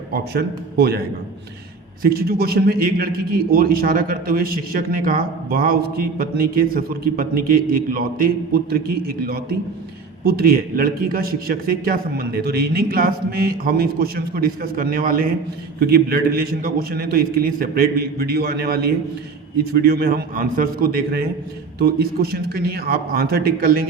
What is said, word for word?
Option हो जाएगा। बासठ क्वेश्चन में एक लड़की की ओर इशारा करते हुए शिक्षक ने कहा वह उसकी पत्नी के ससुर की पत्नी के एकलौते पुत्र की एकलौती पुत्री है, लड़की का शिक्षक से क्या संबंध है। तो रीजनिंग क्लास में हम इस क्वेश्चन को डिस्कस करने वाले हैं, क्योंकि ब्लड रिलेशन का क्वेश्चन है तो इसके लिए सेपरेट वीडियो आने वाली है। इस वीडियो में हम आंसर्स को देख रहे हैं, तो इस क्वेश्चन के लिए आप आंसर टिक कर लेंगे।